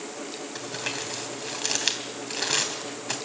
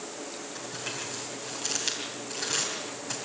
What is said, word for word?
(no speech)